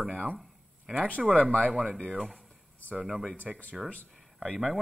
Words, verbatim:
now. And actually what I might want to do, so nobody takes yours, uh, you might want